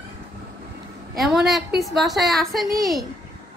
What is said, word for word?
এমন এক পিস বাসায় আসেনি